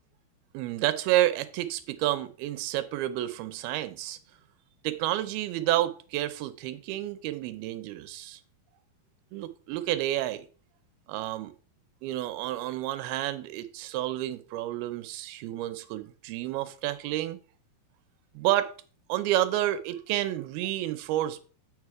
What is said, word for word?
Mm, that's where ethics become inseparable from science. Technology without careful thinking can be dangerous. Look, look at A I. Um, you know, on, on one hand, it's solving problems humans could dream of tackling, but on the other, it can reinforce